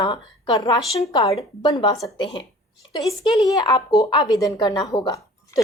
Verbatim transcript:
का ration card बनवा सकते हैं। तो इसके लिए आपको आवेदन करना होगा। तो